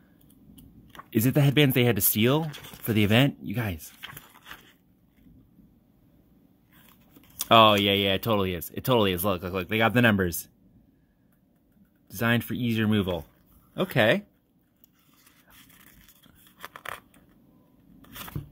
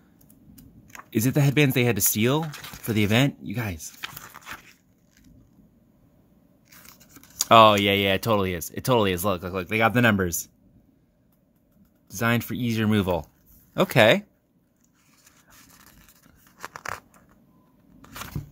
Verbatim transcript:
Is it the headbands they had to steal for the event? You guys. Oh, yeah, yeah, it totally is. It totally is. Look, look, look. They got the numbers. Designed for easy removal. Okay.